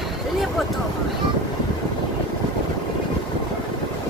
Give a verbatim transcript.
Лепотова.